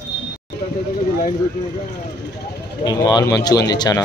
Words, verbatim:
ఈ మాల్ మంచిగా ఉంది చాలా.